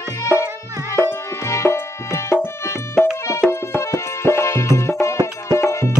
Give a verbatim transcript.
(no speech)